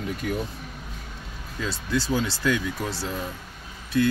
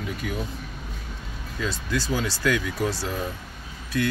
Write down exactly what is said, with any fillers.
the key off. Yes, this one is stay because uh, P